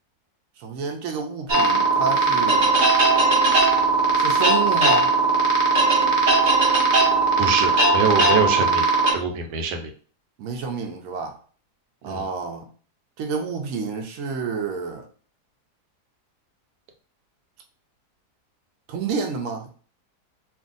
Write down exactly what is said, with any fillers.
首先，这个物品它是是生物吗？不是，没有没有生命，这个物品没生命。没生命是吧？嗯，啊，这个物品是通电的吗？